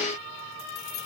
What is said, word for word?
(no speech)